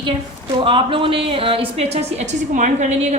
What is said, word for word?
ठीक है, तो आप लोगों ने इस पर अच्छा सी अच्छी सी कमांड कर लेनी है।